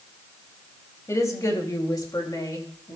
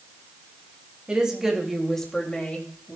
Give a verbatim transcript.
"It is good of you," whispered May.